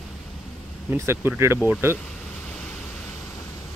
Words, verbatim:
Means സെക്യൂരിറ്റിയുടെ boat.